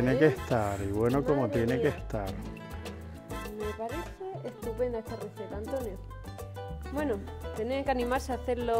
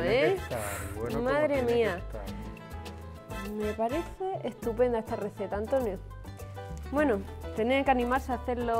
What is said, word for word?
Tiene que estar, y bueno como tiene que estar. Me parece estupenda esta receta, Antonio. Bueno, tenéis que animarse a hacerlo